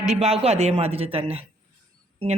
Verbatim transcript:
അടിഭാഗവും അതേമാതിരി തന്നെ ഇങ്ങനെ